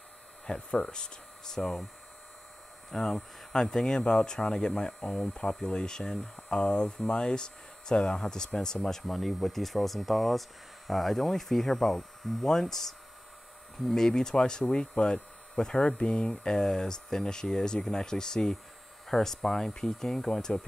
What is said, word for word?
head first. So um, I'm thinking about trying to get my own population of mice so that I don't have to spend so much money with these frozen thaws. Uh, I only feed her about once, maybe twice a week, but with her being as thin as she is, you can actually see her spine peaking, going to a